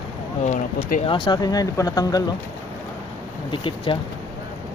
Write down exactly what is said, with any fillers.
Oh, naputi. Ah, sa akin nga hindi pa natanggal, oh. Dikit siya.